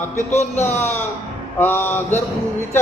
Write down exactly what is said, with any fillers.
तिथून जर विचार